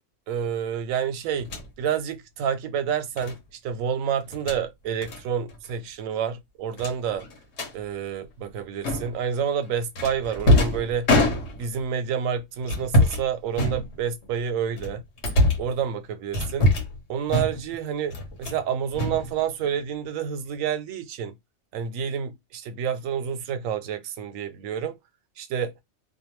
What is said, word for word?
Ee, Yani şey birazcık takip edersen işte Walmart'ın da elektron section'ı var. Oradan da e, bakabilirsin. Aynı zamanda Best Buy var. Oranın böyle bizim MediaMarkt'ımız nasılsa oranın da Best Buy'ı öyle. Oradan bakabilirsin. Onun harici hani mesela Amazon'dan falan söylediğinde de hızlı geldiği için hani diyelim işte bir haftadan uzun süre kalacaksın diye biliyorum. İşte